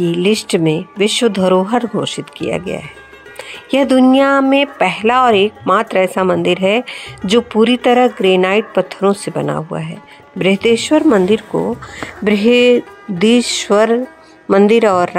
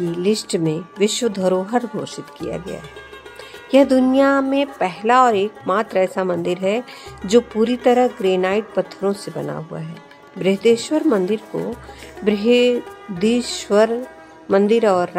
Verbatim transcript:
की लिस्ट में विश्व धरोहर घोषित किया गया है। यह दुनिया में पहला और एकमात्र ऐसा मंदिर है जो पूरी तरह ग्रेनाइट पत्थरों से बना हुआ है। बृहदेश्वर मंदिर को बृहदीश्वर मंदिर और